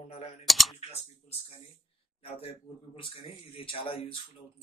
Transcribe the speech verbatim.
ఉండాలి అని middle class peoples కానీ లేకపోతే పూర్ పీపుల్స్ కానీ ఇది చాలా యూస్ఫుల్ అవుతుంది.